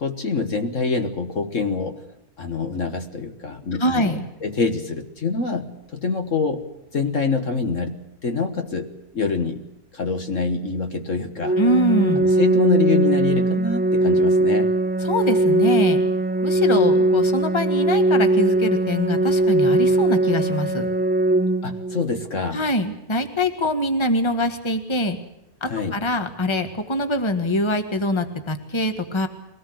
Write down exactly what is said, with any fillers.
こうチーム全体へのこう貢献をあの促すというか、みあのはい。え提示するっていうのは、とてもこう全体のためになる。で、なおかつ夜に稼働しない言い訳というか、うーあの正当な理由になり得るかなって感じますね。そうですね。むしろ、こう、その場にいないから気づける点が確かにありそうな気がします。あ、そうですか。はい。だいたいこうみんな見逃していて、後かはい。ら、あれ、ここの部分の ユーアイ ってどうなってたっけとか